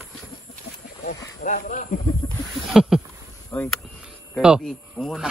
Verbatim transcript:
Oy, Kirby, oh. Umuna